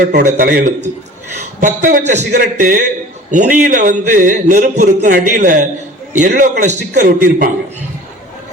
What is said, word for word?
தலையெழுத்து. பத்த வச்ச சிகரெட்டு முனியில வந்து நெருப்பு இருக்கும், அடியில எல்லோ கலர் ஸ்டிக்கர் ஒட்டியிருப்பாங்க.